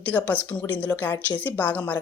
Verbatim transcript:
కొద్దిగా పసుపును కూడా ఇందులోకి యాడ్ చేసి బాగా మరగ